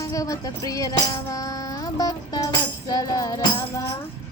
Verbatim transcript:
భాగవత ప్రియ Rama భక్త వత్సల Rama